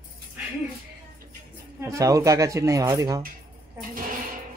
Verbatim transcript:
अच्छा और क्या क्या चीज नहीं है दिखाओ।